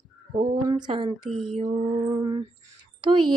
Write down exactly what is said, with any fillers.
ओम शांति ओम। तो ये